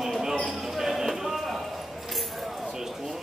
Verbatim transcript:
Melbourne.